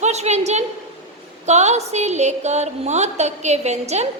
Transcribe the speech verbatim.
स्पर्श व्यंजन क से लेकर म तक के व्यंजन